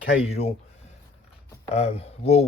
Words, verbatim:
occasional um, raw